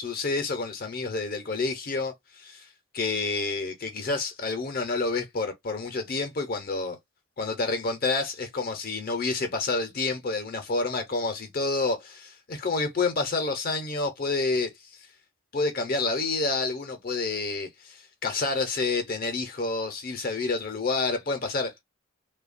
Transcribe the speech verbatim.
sucede eso con los amigos de- del colegio, que, que quizás alguno no lo ves por, por mucho tiempo y cuando, cuando te reencontrás es como si no hubiese pasado el tiempo de alguna forma, es como si todo, es como que pueden pasar los años, puede, puede cambiar la vida, alguno puede casarse, tener hijos, irse a vivir a otro lugar, pueden pasar